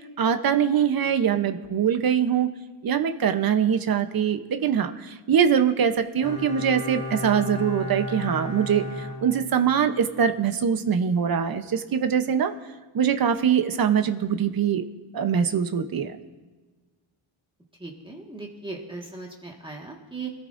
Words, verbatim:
आता नहीं है या मैं भूल गई हूँ या मैं करना नहीं चाहती। लेकिन हाँ, ये ज़रूर कह सकती हूँ कि मुझे ऐसे एहसास ज़रूर होता है कि हाँ, मुझे उनसे समान स्तर महसूस नहीं हो रहा है, जिसकी वजह से ना मुझे काफ़ी सामाजिक दूरी भी अ, महसूस होती है। ठीक है। देखिए अ, समझ में आया कि